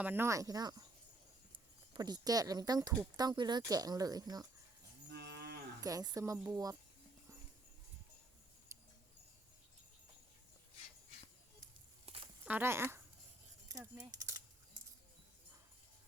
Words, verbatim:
มันน้อยพี่น้องพอดีแกะเลยมันต้องถูกต้องไปเลยแกงเลยพี่น้องแกงสมบวบเอาได้อะจากนี้